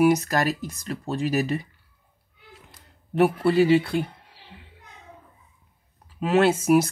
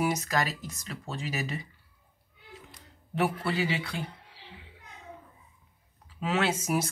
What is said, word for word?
Sinus carré x, le produit des deux. Donc, au lieu d'écrire moins sinus